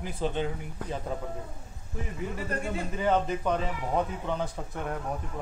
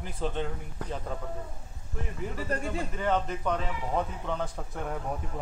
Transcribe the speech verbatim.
अपनी स्वर्गरोहिणी यात्रा पर गए। तो ये वीरभद्र का मंदिर है, आप देख पा रहे हैं, बहुत ही पुराना स्ट्रक्चर है, बहुत ही